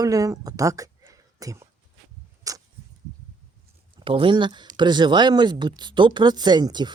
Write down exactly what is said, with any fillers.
Ставляємо отак тим. Повинна, приживаємось будь сто процентів.